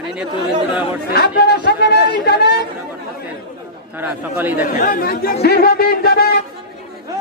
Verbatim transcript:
আপনারা সকলেই জানেন, তারা সকলেই দেখেন দীর্ঘদিন যাবত